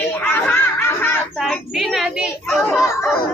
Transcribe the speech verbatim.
आहा आहा, दिना दिन ओहो ओहो.